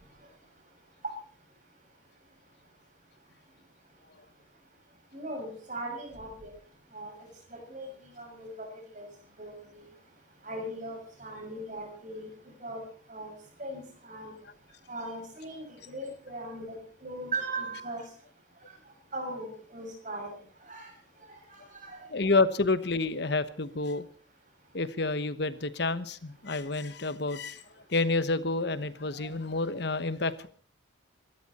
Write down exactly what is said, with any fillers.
No, sadly not yet. Uh, it's definitely on my bucket list, but the idea of standing at the foot of uh, Sphinx and uh, seeing the Great Pyramid close is just, oh, inspiring. You absolutely have to go if uh, you get the chance. I went about ten years ago and it was even more uh, impactful.